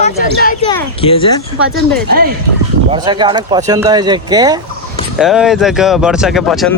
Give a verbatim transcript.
কি হয়েছে? পছন্দ হয়েছে। বর্ষাকে অনেক পছন্দ হয়েছে। কে? এই দেখো বর্ষাকে পছন্দ